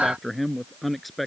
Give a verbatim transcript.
after him with unexpected